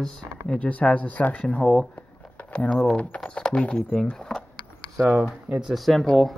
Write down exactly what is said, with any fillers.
It just has a suction hole and a little squeaky thing. So it's a simple